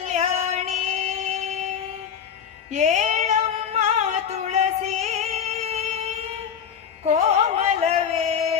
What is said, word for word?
ಕಲ್ಯಾಣಿ ಏಳಮ್ಮ ತುಳಸಿ ಕೋಮಲವೇ